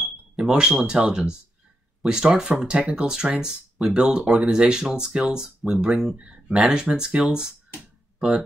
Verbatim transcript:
Emotional intelligence. We start from technical strengths, we build organizational skills, we bring management skills, but